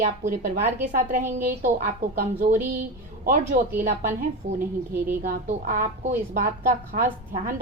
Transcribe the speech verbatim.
आप पूरे परिवार के साथ रहेंगे तो आपको कमजोरी और जो अकेलापन है वो नहीं घेरेगा। तो आपको इस बात का खास ध्यान